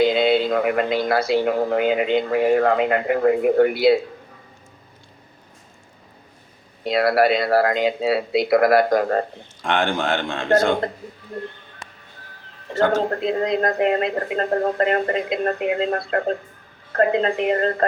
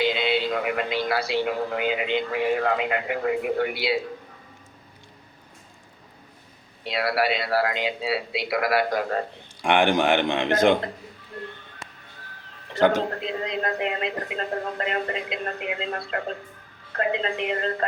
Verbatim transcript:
Generating of even in nothing, no, no, and again, we are in under earlier. They told that for that. Arma, Arma, so. Satu.